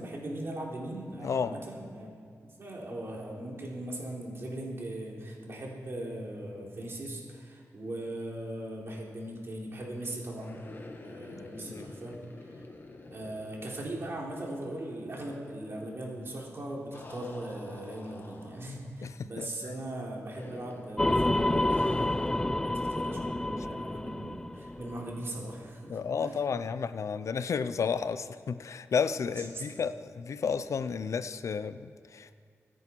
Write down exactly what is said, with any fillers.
بحب مين العب بمين اه. عامه. او ممكن مثلا دريبلينج، بحب فينيسيوس. وبحب مين تاني؟ بحب ميسي طبعا. آه، ميسي تحفه. آه، كفريق بقى عامة اوفرول، الأغلب الأغلبية السحقة بتختار آه، ريال مدريد يعني. بس أنا بحب ألعب ليفربول كتير عشان من معجبين صلاح. اه طبعا يا عم، احنا ما عندناش غير صلاح اصلا. لا بس الفيفا الفيفا اصلا الناس